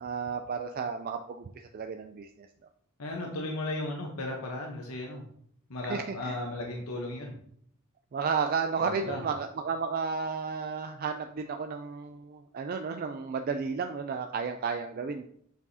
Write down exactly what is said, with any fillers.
Ah, para sa makapag-umpisa talaga ng business 'no? Ay ano, tuloy mo lang yung ano, pera-parahan kasi ano, mara ah, malaking tulong yun. Makakaano ka rin 'no, Sobra. maka baka makahanap din ako ng ano 'no, ng madali lang 'no, na kayang-kayang gawin.